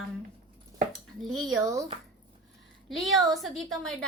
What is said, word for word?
Um, Leo. Leo, so dito may